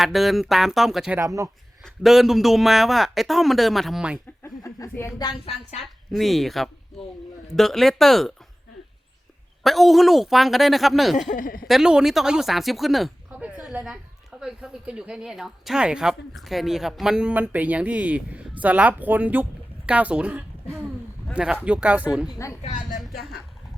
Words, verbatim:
เดินตามต้อมกับชายดำเนาะเดินดุมๆมาว่าไอ้ต้อมมันเดินมาทำไมเสียงดังฟังชัดนี่ครับเดอะเลเตอร์ไปอู้ให้ลูกฟังกันได้นะครับเนอะแต่ลูกนี่ต้องอายุสามสิบขึ้นเนอะเขาไปขึ้นแล้วนะเขาไปเขาไปก็อยู่แค่นี้เนาะใช่ครับแค่นี้ครับมันมันเป็นอย่างที่สลับคนยุคเก้าสิบนะครับยุคเก้าสิบนั่นการแล้วมันจะหัก